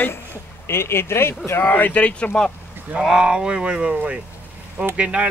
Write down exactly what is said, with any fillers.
Hij draait, ja, hij draait zo maar. Oh, wait, wait, wait, wait. Oké, nou.